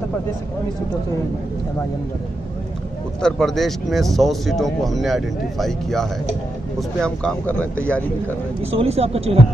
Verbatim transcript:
उत्तर प्रदेश में सौ सीटों को हमने आइडेंटिफाई किया है, उस पर हम काम कर रहे हैं, तैयारी भी कर रहे हैं। सोली से आपका चेहरा